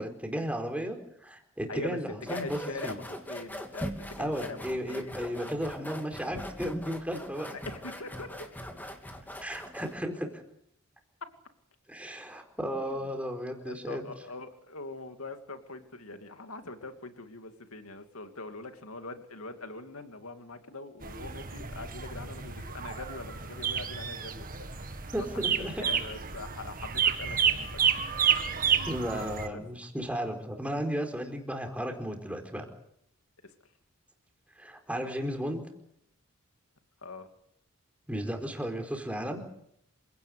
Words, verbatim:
اتجاه العربية، ايوه الاتجاه بس اللي حسام اتجاه باصص الشارع فيه. باصص فين؟ أول يبقى يبقى كده حمار ماشي عكس كده في مخالفة بقى. اه ده بجد مش هو قادر. هو هو موضوع يا اسطى بوينت يعني على حسب انت بوينت اوف فيو بس فين يعني، بس قلت اقوله لك عشان هو الواد الواد قالوا لنا ان ابوه عمل معاه كده وهو ماشي قاعد يقول يا جدعان انا مش انا غبي ولا مش غبي، ابويا قاعد يقول انا غبي وبتاع. بس ح- حبيت اسالك يعني بس. لا مش مش عارف بصراحة. طب أنا عندي بقى سؤال ليك بقى هيحرك موت دلوقتي بقى. اسال. عارف جيمس بوند؟ اه. مش ده أشهر جاسوس في العالم؟